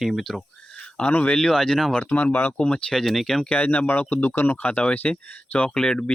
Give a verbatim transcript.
શકીએ મિત્રો। આનું વેલ્યુ આજના વર્તમાન બાળકોમાં છે જ નહીં, કેમ કે આજના બાળકો દુકાનનું ખાતા હોય છે, ચોકલેટ